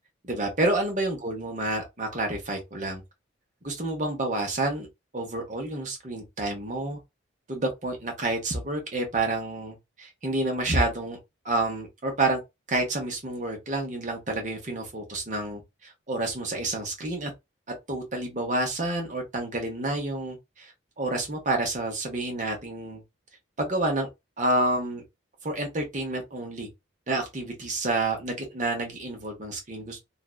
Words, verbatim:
'Di ba? Pero ano ba yung goal mo ma ma-clarify ko lang. Gusto mo bang bawasan overall yung screen time mo to the point na kahit sa work, eh, parang hindi na masyadong, um, or parang kahit sa mismong work lang yun lang talaga yung fino-focus ng oras mo sa isang screen at at totally bawasan or tanggalin na yung oras mo para sa sabihin nating paggawa ng, um, for entertainment only na activities sa nag na nag-i-involve ang screen gus